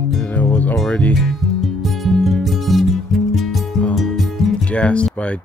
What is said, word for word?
that I was already um, gassed by